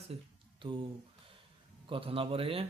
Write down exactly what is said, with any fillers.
আছে। তো কথা না বলে